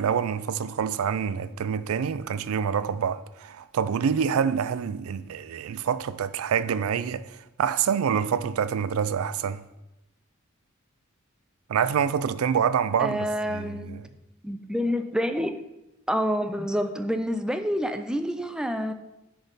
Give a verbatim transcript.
الأول منفصل خالص عن الترم التاني، ما كانش ليهم علاقة ببعض. طب قولي لي، هل هل ال- الفترة بتاعت الحياة الجامعية أحسن ولا الفترة بتاعت المدرسة أحسن؟ أنا عارف إن هما فترتين بعاد عن بعض بس. آم، بالنسبة لي اه بالظبط، بالنسبة لي لا، دي ليها